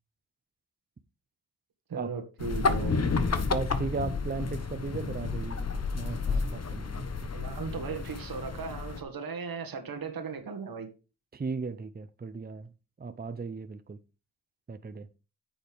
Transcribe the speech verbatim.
चलो ठीक है, बस ठीक है, आप प्लान फिक्स कर दीजिए फिर आ जाइए। मैं साथ साथ कर दूँगा। हम तो भाई फिक्स हो रखा है, हम सोच रहे हैं सैटरडे तक निकलना है भाई। ठीक है ठीक है, बढ़िया है। आप आ जाइए बिल्कुल सैटरडे।